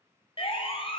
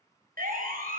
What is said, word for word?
(no speech)